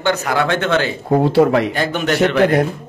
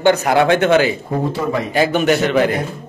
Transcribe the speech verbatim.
একবার সারা পাইতে পারে কবুতর ভাই একদম দেশের বাইরে।